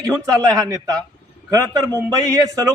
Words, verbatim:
घेऊन चाललाय हा नेता. खरं तर मुंबई हे सलो